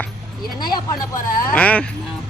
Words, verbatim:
என்னையா பண்ண போற?